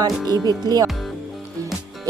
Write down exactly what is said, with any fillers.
unevenly.